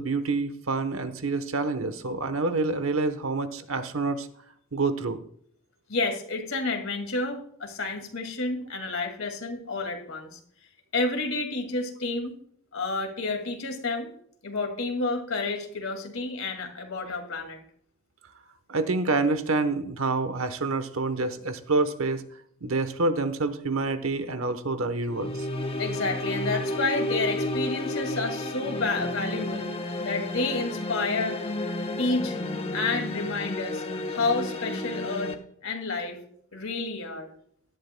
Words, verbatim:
beauty, fun, and serious challenges. So I never real- realized how much astronauts go through. Yes, it's an adventure, a science mission, and a life lesson all at once. Every day teaches team uh, te- uh, teaches them about teamwork, courage, curiosity, and uh, about our planet. I think I understand how astronauts don't just explore space, they explore themselves, humanity, and also the universe. Exactly, and that's why their experiences are so va- valuable that they inspire, teach, and remind us how special Earth and life really are.